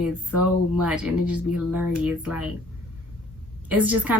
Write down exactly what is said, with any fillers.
It's so much, and it just be hilarious. Like, it's just kind